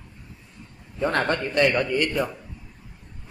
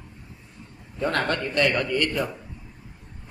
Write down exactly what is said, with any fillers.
Chỗ nào có chữ T gọi chữ X chưa?